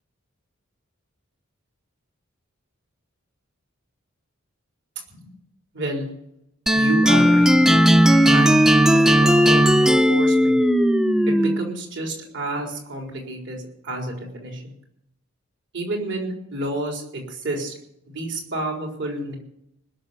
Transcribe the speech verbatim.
Well, you are right. And if we talk about enforcement, it becomes just as complicated as a definition. Even when laws exist, these powerful